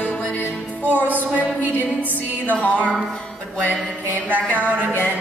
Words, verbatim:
Went in force when he didn't see the harm, but when he came back out again,